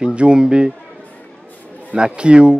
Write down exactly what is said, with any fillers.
Kinjumbi na Kiu